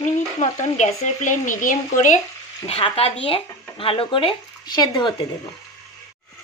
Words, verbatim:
Minute মতন গ্যাসের flame medium করে ঢাকা দিয়ে ভালো করে সেদ্ধ হতে দেব।